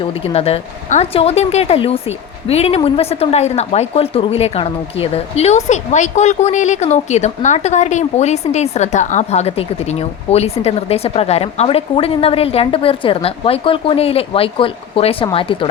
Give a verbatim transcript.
ചോദിക്കുന്നത്. ആ ചോദ്യം കേട്ട ലൂസി വീടിന് മുൻവശത്തുണ്ടായിരുന്ന വൈക്കോൽ തുറുവിലേക്കാണ് നോക്കിയത്. ലൂസി വൈക്കോൽ കൂനയിലേക്ക് നോക്കിയതും നാട്ടുകാരുടെയും പോലീസിന്റെയും ശ്രദ്ധ ആ ഭാഗത്തേക്ക് തിരിഞ്ഞു. പോലീസിന്റെ നിർദ്ദേശപ്രകാരം അവിടെ കൂടി നിന്നവരിൽ രണ്ടുപേർ ചേർന്ന് വൈക്കോൽ കൂനയിലെ വൈക്കോൽ കുറേശ്ശെ മാറ്റി തുടങ്ങി.